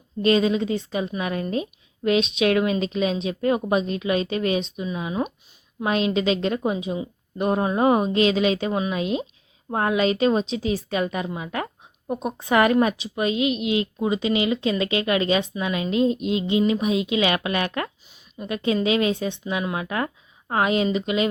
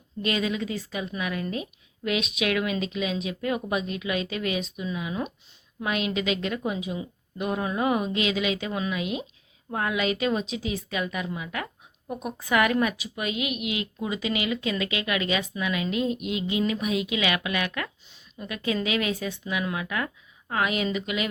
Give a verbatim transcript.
గేదెలకు తీసుకెళ్తున్నారండి. వేస్ట్ చేయడం ఎందుకులే అని చెప్పి ఒక బకెట్లో అయితే వేస్తున్నాను. మా ఇంటి దగ్గర కొంచెం దూరంలో గేదెలు అయితే ఉన్నాయి, వాళ్ళైతే వచ్చి తీసుకెళ్తారన్నమాట. ఒక్కొక్కసారి మర్చిపోయి ఈ కుడితి నీళ్ళు కిందకే కడిగేస్తున్నానండి. ఈ గిన్నె పైకి లేపలేక ఇంకా కిందే వేసేస్తున్నాను అనమాట. ఎందుకులే